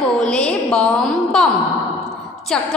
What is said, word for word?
बोले बम बम। चक्र